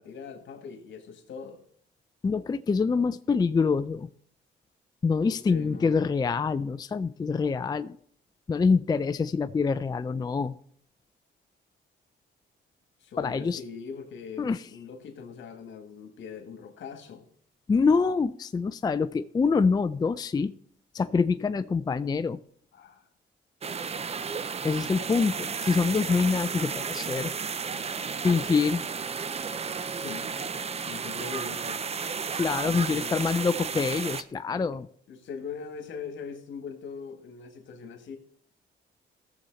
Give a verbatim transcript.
tirar, papi, y eso es todo. ¿No cree que eso es lo más peligroso? No distinguen que es real, no saben que es real. No les interesa si la piel es real o no. Para Obvio, ellos, sí, porque un loquito no se va a ganar un pie, un rocazo. no, usted no sabe lo que uno no, dos sí. Sacrifican al compañero. Ese es el punto. Si son dos, no hay nada que se pueda hacer. Fingir, Entonces, claro, fingir estar más loco que ellos, claro. ¿usted alguna vez se ha, se ha visto envuelto en una situación así?